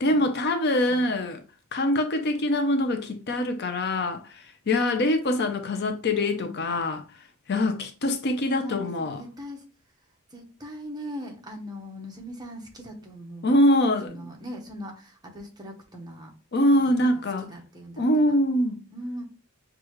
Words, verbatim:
でも多分、感覚的なものがきっとあるから、いや、玲子さんの飾ってる絵とか、いや、きっと素敵だとそうですね、思絶対絶対ね、あののぞみさん好きだとう。思う。うん、そのね、そのアブストラクトなうん、ものが好きなんか、だっていうんだうったら。ん。うん。